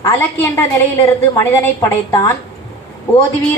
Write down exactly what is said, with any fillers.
அலக் என்ற நிலையிலிருந்து மனிதனை படைத்தான். ஓதுவீர்